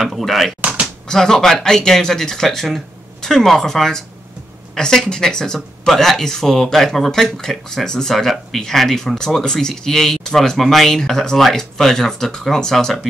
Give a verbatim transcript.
all day. So that's not bad. Eight games added to collection, two microphones, a second Kinect sensor, but that is for that is my replacement Kinect sensor, so that'd be handy from. So I want the three sixty E to run as my main, as that's the latest version of the console, so it'd be